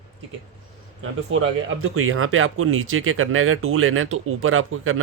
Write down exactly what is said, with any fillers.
ठीक है। यहाँ पे फोर आ गया। अब देखो यहाँ पे आपको नीचे क्या करना है, अगर टू लेना है तो ऊपर आपको करना